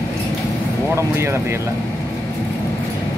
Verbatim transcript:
ஓட முடியாது அப்படி எல்லாம்.